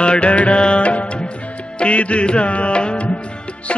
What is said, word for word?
அடடா இதுதான்